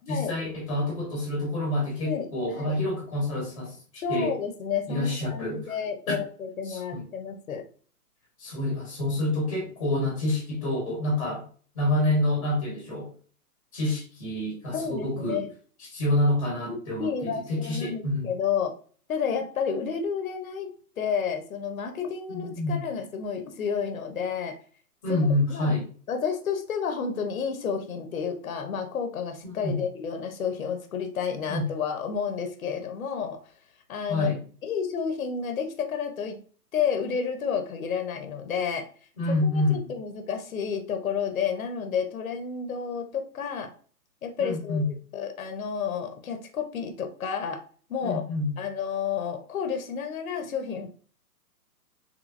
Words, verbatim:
実際、えっと、アウトプットするところまで結構幅広くコンサルさしそうてですね。いらっそんな感じしゃる。でやらせてもらっすごい。てます。すごい。あ、そうすると結構な知識と、なんか、長年の、なんて言うんでしょう。知識がすそうですごくね。必要なのかなって思っていて、いいは知適して、らないんですけうん。ど、ただやっぱり売れる売れないって、そのマーケティングのうん、力がすごい強いので、うん、その、うん、まあ、はい。私としては本当にいい商品っていうか、まあ、効果がしっかり出うん、るような商品を作りたいなとうん、は思うんですけれども、あの、はい。いい商品ができたからといって売れるとは限らないので、うん、そこがちょっとうん、難しいところで、なのでトレンドとか、やっぱうん、りそういう、うん、あの、キャッチコピーとかうん、うも、ん。あの、考慮しながら商品